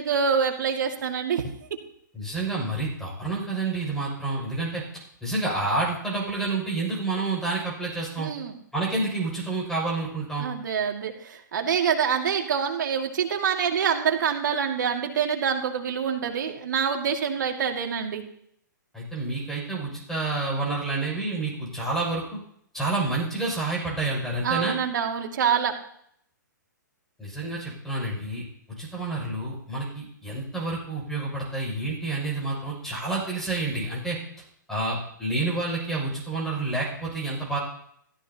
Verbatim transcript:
కు అప్లై చేస్తానండి. నిజంగా మరీ దారుణం కదండీ ఇది మాత్రం. ఎందుకంటే నిజంగా అంత డబ్బులు గాని ఉంటే ఎందుకు మనం దానికి అప్లై చేస్తాం? హ్మ్. మనకెందుకు ఈ ఉచితం కావాలనుకుంటాం? అదే. అదే. అదే గదా! అదే గవర్నమె ఉచితం అనేది అందరికి అందాలండి. అండితేనే దానికొక విలువుంటది. నా ఉద్దేశంలో అయితే అదేనండి. అయితే మీకైతే ఉచిత వనరులనేవి మీకు చాలా వరకు చాలా మంచిగా సహాయపడ్డాయంటారు. అంతేనా? అవునండి. అవును. చాలా. నిజంగా చెప్తున్నానండి. ఉచిత వనరులు మనకి ఎంత వరకు ఉపయోగపడతాయి, ఏంటి అనేది మాత్రం చాలా తెలిసాయండి. అంటే ఆహ్, లేని వాళ్ళకి ఆ ఉచిత వనరులు లేకపోతే ఎంత బా